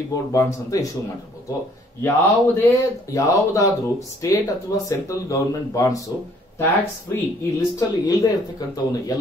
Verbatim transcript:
Gold bonds ಅಂತ issue ಮಾಡಿರ್ಬೋದು. ಯಾವುದೇ ಯಾವುದಾದ್ರೂ ಸ್ಟೇಟ್ ಅಥವಾ central government bonds tax free ಈ ಲಿಸ್ಟ್ ಅಲ್ಲಿ ಇಲ್ಲದೆ ಇರತಕ್ಕಂತ